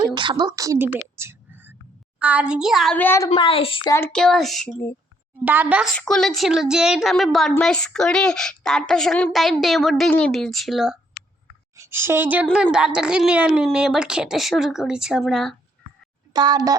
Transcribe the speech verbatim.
খাবো খিদে পেয়েছে। আজকে আমি আর মা এসে আর কেউ আসেনি। দাদা স্কুলে ছিল, যে আমি বদমাইশ করে তার সঙ্গে তাই ডে বোর্ডিং এ দিয়েছিল, সেই জন্য দাদাকে নিয়ে আনিনি। এবার খেতে শুরু করেছি আমরা। দাদা